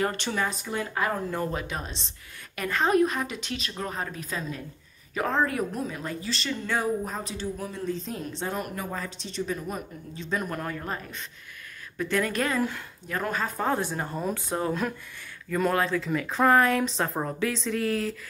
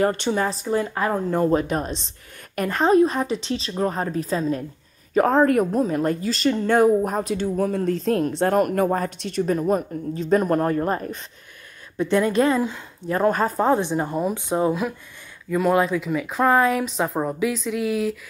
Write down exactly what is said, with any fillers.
are too masculine, I don't know what does. And how you have to teach a girl how to be feminine? You're already a woman. Like, you should know how to do womanly things. I don't know why I have to teach you. You've been a woman. You've been one all your life. But then again, y'all don't have fathers in the home, so you're more likely to commit crime, suffer obesity,